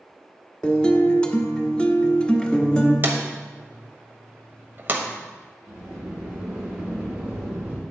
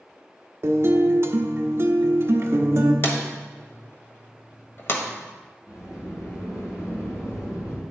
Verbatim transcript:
(no speech)